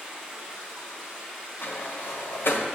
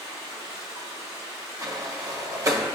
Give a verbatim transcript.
(no speech)